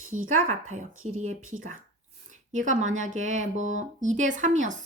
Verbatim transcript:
B가 같아요. 길이의 B가. 얘가 만약에 뭐 이 대 삼이었어.